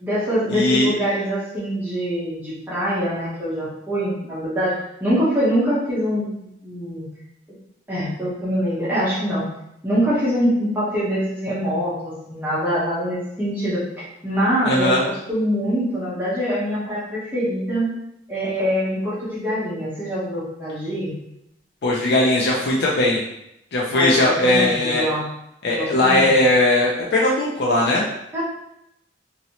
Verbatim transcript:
Dessas desses E lugares, assim, de de praia, né, que eu já fui, na verdade, nunca fui nunca fiz um um é, pelo que eu me lembre é, acho que não. Nunca fiz um um passeio desses remoto, assim, nada nada nesse sentido. Mas eu Aham. gosto muito, na verdade é a minha praia preferida, é em Porto de Galinhas. Você já teve a oportunidade de ir? Porto de Galinhas, já fui também. Já Ah, fui, eu já, gosto muito de eh lá. Eu eh, gosto lá muito. é é Pernambuco lá, né? É.